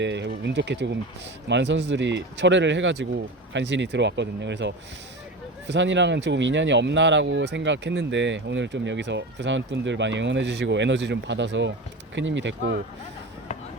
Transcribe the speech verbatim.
네, 운 좋게 조금 많은 선수들이 철회를 해가지고 간신히 들어왔거든요. 그래서 부산이랑은 조금 인연이 없나라고 생각했는데 오늘 좀 여기서 부산 분들 많이 응원해주시고 에너지 좀 받아서 큰 힘이 됐고